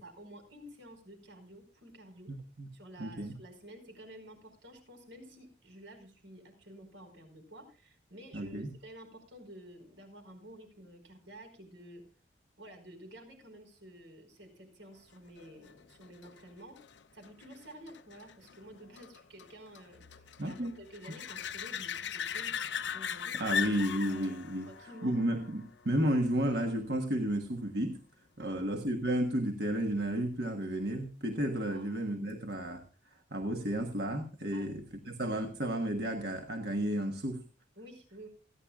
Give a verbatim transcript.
à au moins une séance de cardio, full cardio, Mhm. sur Ok. la, sur la semaine. C'est quand même important, je pense, même si je, là, je suis actuellement pas en perte de poids, mais je, c'est Ok. quand même important de, d'avoir un bon rythme cardiaque et de, voilà, de, de garder quand même ce, cette, cette séance sur mes, sur mes entraînements. Ça peut toujours servir, voilà, parce que moi, de base, je suis quelqu'un, euh, il y a encore Ok. quelques années, quand je faisais, je me sentais bonne. Donc, je me dis, Ah oui, oui, oui, oui. Ou tranquillement. même, même en jouant, là, je pense que je me souffle vite. Euh, Lorsque je fais un tour de terrain, je n'arrive plus à revenir. Peut-être euh, je vais me Ah, mettre à, à vos séances là et ah, peut-être ça va, ça va m'aider à, ga- à gagner en souffle. oui, oui.